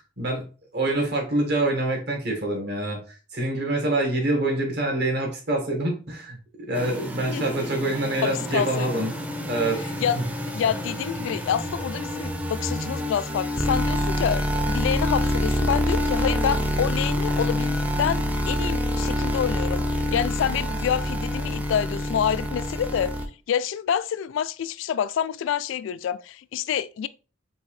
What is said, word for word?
Ben oyunu farklıca oynamaktan keyif alırım ya. Senin gibi mesela yedi yıl boyunca bir tane lane'e hapis kalsaydım eee, ben şahsen çok oyundan eğlen Hapis keyif kalsaydın. almazdım. Evet. Ya ya dediğim gibi aslında burada bizim bakış açımız biraz farklı. Sen diyorsun ki bir lane'e hapsediyorsun. Ben diyorum ki hayır ben o lane'i olabildiğinden en iyi şekilde oynuyorum. Yani sen benim güya feedediğimi iddia ediyorsun. O ayrı bir mesele de. Ya şimdi ben senin maç geçmişine baksam muhtemelen şeyi göreceğim. İşte